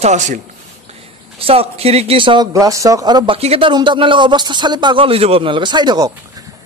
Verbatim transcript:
আছিল চাওক খিৰিকি চাওক গ্লাছ চাওক আৰু বাকি কেইটা ৰুমটো আপোনালোকে অৱস্থা চালে পাগল হৈ যাব আপোনালোকে চাই থাকক